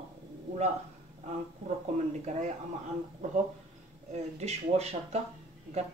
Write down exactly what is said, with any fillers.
ula aan ku recommend gareeyo ama aan dhaho dishwasherka